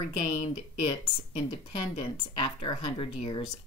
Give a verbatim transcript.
regained its independence after one hundred years